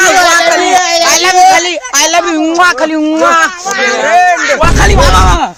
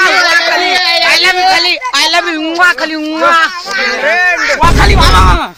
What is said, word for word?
I love you, I love you, I love you,